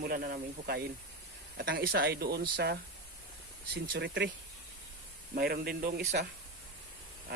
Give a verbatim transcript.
mula na namin hukayin. At ang isa ay doon sa Century Tree. Mayroon din doong isa